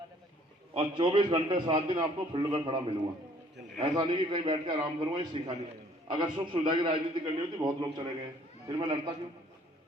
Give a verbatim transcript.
और चौबीस घंटे सात दिन आपको फील्ड में खड़ा मिलूंगा। ऐसा नहीं कि कहीं बैठ के आराम करूंगा, ये सीखा नहीं। अगर सुख सुविधा की राजनीति करनी होती बहुत लोग चले गए, फिर मैं लड़ता क्यों?